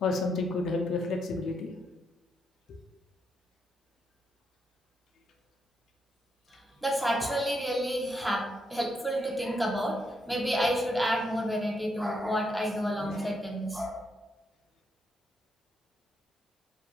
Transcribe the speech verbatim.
or something could help your flexibility. That's actually really hap- helpful to think about. Maybe I should add more variety to what I do alongside tennis.